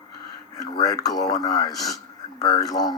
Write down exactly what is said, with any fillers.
and red glowing eyes and very long